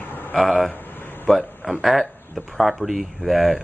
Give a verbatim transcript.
Uh, but I'm at the property that